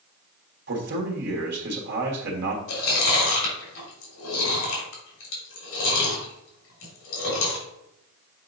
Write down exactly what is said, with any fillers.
For thirty years his eyes had not